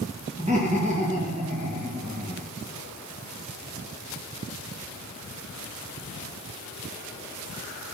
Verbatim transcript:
(no speech)